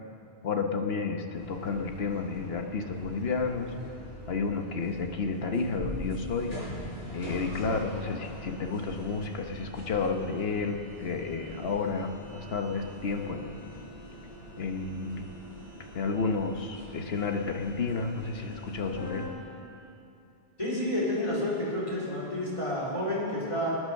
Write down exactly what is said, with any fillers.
Ahora también este, tocando el tema de, de artistas bolivianos. Hay uno que es de aquí de Tarija, donde yo soy, eh, Eric Lara. No sé si, si te gusta su música, si has escuchado algo de él. Eh, ahora ha estado este tiempo en, en, en algunos escenarios de Argentina. No sé si has escuchado sobre él. Sí, sí, he tenido la suerte, creo que es un artista joven que está